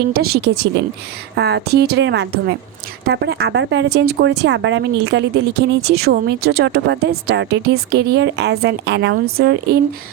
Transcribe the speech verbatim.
টা শিখেছিলেন থিয়েটারের মাধ্যমে। তারপরে আবার প্যারা চেঞ্জ করেছি, আবার আমি নীলকালিতে লিখে নিয়েছি Soumitra Chattopadhyay started his career as an announcer in